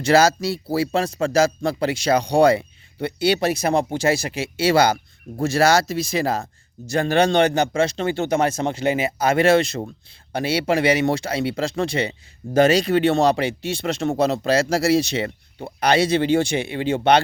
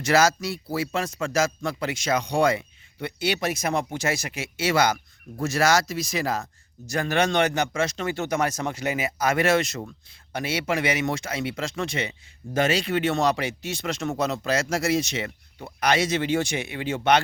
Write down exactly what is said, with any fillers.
ગુજરાતની કોઈપણ સ્પર્ધાત્મક પરીક્ષા હોય તો એ પરીક્ષામાં પૂછાઈ શકે એવા ગુજરાત વિશેના જનરલ નોલેજના પ્રશ્નો મિત્રો તમારી સમક્ષ લઈને આવી રહ્યો છું અને એ પણ વેરી મોસ્ટ આઈએમપી પ્રશ્નો છે। દરેક વિડીયોમાં આપણે ત્રીસ પ્રશ્નો મૂકવાનો પ્રયત્ન કરીએ છીએ। તો આજે જે વિડીયો છે એ વિડીયો ભાગ